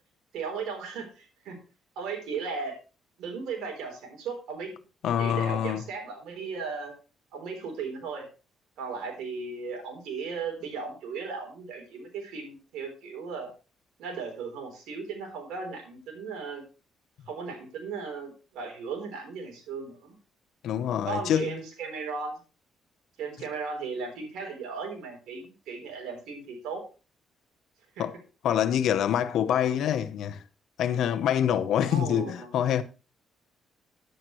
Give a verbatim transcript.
Thì ông ấy đâu ông ấy chỉ là đứng với vai trò sản xuất, ông ấy Ờ. chỉ để ông giám sát và ông ấy uh, ông ấy thu tiền thôi. Còn lại thì ông chỉ bây giờ ông chủ yếu là ông đạo diễn mấy cái phim theo kiểu uh, nó đời thường hơn một xíu, chứ nó không có nặng tính uh, không có nặng tính uh, và hiệu ứng hình ảnh như ngày xưa nữa. Đúng rồi. Có Trước James Cameron James Cameron thì làm phim khá là dở, nhưng mà kỹ kỹ nghệ làm phim thì tốt. Ho- hoặc là như kiểu là Michael Bay đấy nhỉ, anh ờ, bay nổ ấy thì Ồ, hay